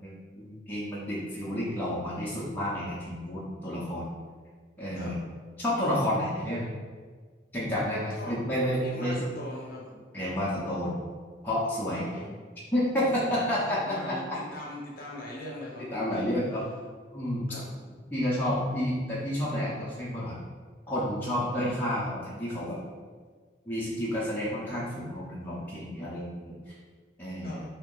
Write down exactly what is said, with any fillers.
เพลงมันดึงฟีลลิ่งเราออกมาได้สุดมากเลยนะถึงมูดตัวละครเออครับชอบตัวละครไหนเนี่ยจังๆนะชอบไม่ไม่ไม่ไม่เอ็มมาสโตนครับแอมมาสโตนเพราะสวย ติดตามติดตามติดตามหลายเรื่องเลยครับติดตามหลายเรื่องก็อืมครับพี่ก็ชอบพี่แต่พี่ชอบแดกตัวเซ็กมากกว่าคนชอบด้อยค่าของแทนที่เขาแบบมีสกิลการแสดงค่อนข้างสูงของเป็นร้องเพลงอะไรอย่างเงี้ยเออครับ